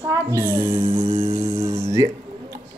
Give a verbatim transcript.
Bzzz.